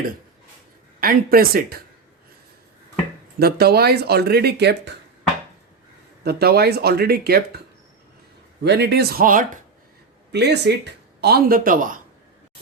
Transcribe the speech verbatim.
and press it. The tawa is already kept. The tawa is already kept. When it is hot, place it on the tawa.